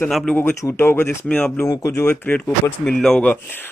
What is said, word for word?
आप लोगों को छूटा होगा, जिसमें आप लोगों को जो है क्रिएट कूपन्स मिल रहा होगा।